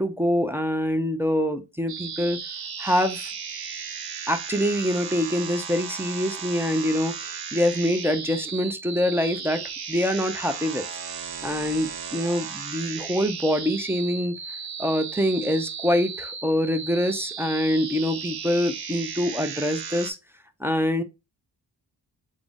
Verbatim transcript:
to go, and uh, you know people have actually you know taken this very seriously, and you know they have made adjustments to their life that they are not happy with. And you know the whole body shaming uh, thing is quite uh, rigorous, and you know people need to address this. And